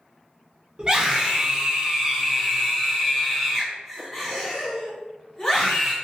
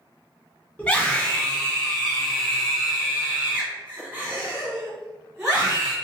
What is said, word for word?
(no speech)